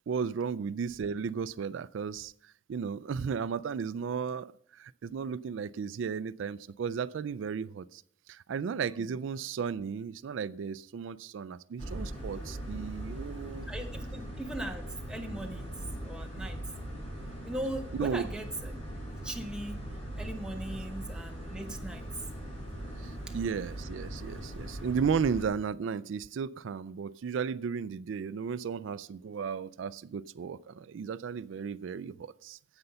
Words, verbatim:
what's wrong with this uh, Lagos weather? Because you know, Hamatan is not it's not looking like it's here anytime soon. Because it's actually very hot. And it's not like it's even sunny. It's not like there's too much sun. as- It's just hot. The whole I, if, if, even at early mornings or at night, you know, when I no, get uh, chilly early mornings and late nights, yes, yes, yes, yes. In the mornings and at night, it's still calm, but usually during the day, you know, when someone has to go out, has to go to work, uh, it's actually very, very hot.